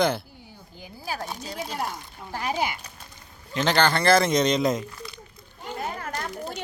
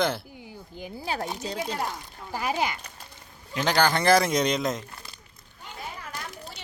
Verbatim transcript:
എന്നൊക്കെ അഹങ്കാരം കയറിയല്ലേ?